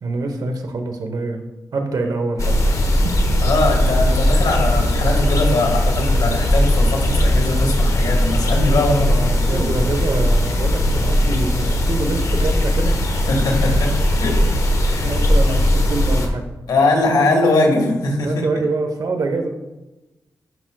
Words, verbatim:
انا لسه نفسي اخلص والله. ابدا الاول طبعا. اه انت انت داخل على امتحانات وكده، فاعتقد انت هتحتاج في الفتره الاجازه تسمع حاجات. انا اسالني بقى وانا يا ابني يا باشا، بقول لك صحابي كله لسه جامده كده. ممكن انا كل ولا حاجه. اقل اقل واجب. انا واجي بقى بس اقعد اجازه.